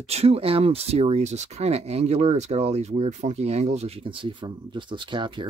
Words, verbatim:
The two M series is kind of angular. It's got all these weird funky angles, as you can see from just this cap here.